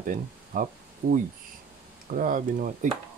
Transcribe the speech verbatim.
Open, up, uy, grabe naman, uy,